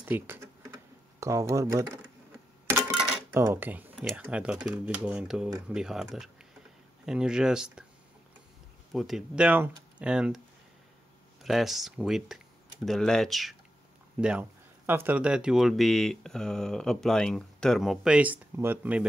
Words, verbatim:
stick cover, but oh, okay, yeah, I thought it would be going to be harder. And you just put it down and press with the latch down. After that you will be uh, applying thermo paste, but maybe